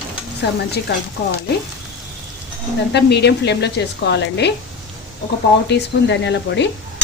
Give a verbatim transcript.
ఒకసారి మంచిగా కలుపుకోవాలి. ఇదంతా మీడియం ఫ్లేమ్లో చేసుకోవాలండి. ఒక పావు టీ స్పూన్ ధనియాల పొడి,